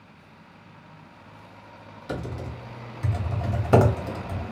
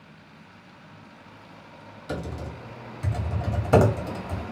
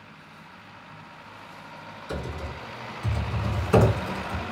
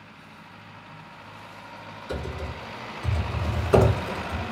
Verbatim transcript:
(no speech)